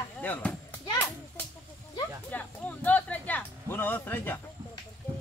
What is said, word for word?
Ya. Ya. Ya. Un, dos, tres, ya. Uno, dos, tres, ya.